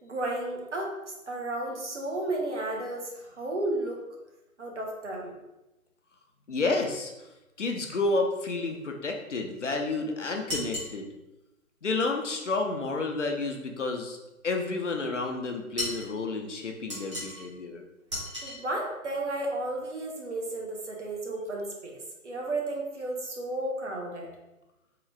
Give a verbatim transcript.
Growing up around so many adults, how look out of them. Yes, kids grow up feeling protected, valued, and connected. They learn strong moral values because everyone around them plays a role in shaping their behavior. One thing I always miss in the city is open space. Everything feels so crowded.